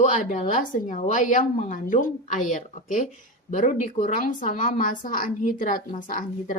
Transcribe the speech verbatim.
itu adalah senyawa yang mengandung air, oke. Baru dikurang sama massa anhidrat. Massa anhidrat